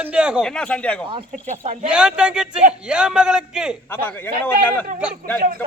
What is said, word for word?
சந்தேகம். என்ன சந்தேகம்? என் தங்கச்சி என் மகளுக்கு